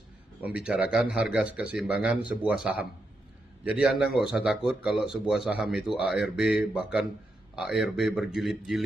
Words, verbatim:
membicarakan harga keseimbangan sebuah saham. Jadi Anda nggak usah takut kalau sebuah saham itu A R B, bahkan A R B berjilid-jilid.